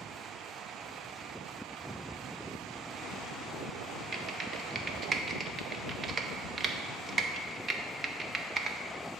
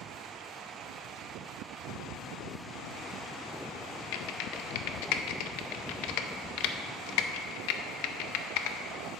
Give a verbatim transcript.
(no speech)